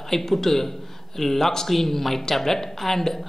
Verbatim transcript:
I put a lock screen in my tablet and